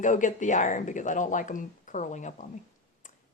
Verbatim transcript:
go get the iron because I don't like them curling up on me.